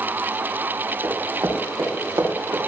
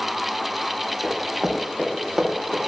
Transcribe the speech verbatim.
(no speech)